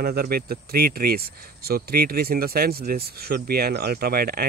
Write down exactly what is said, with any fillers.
another with three trees. So three trees in the sense this should be an ultra wide angle.